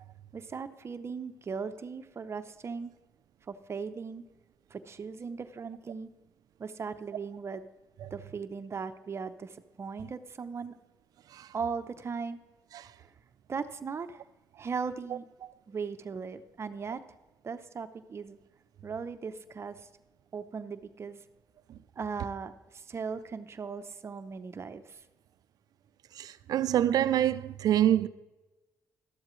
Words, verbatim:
We start feeling guilty for resting, for failing, for choosing differently. We start living with the feeling that we are disappointed someone all the time. That's not healthy way to live. And yet this topic is really discussed openly because uh, still controls so many lives. And sometimes I think